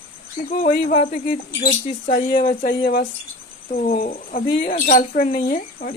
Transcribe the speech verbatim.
देखो वही बात है कि जो चीज़ चाहिए वह चाहिए बस। तो अभी गर्लफ्रेंड नहीं है और